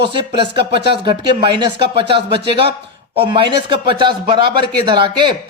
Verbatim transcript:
से प्लस का पचास घट के माइनस का पचास बचेगा और माइनस का पचास बराबर के इधर आके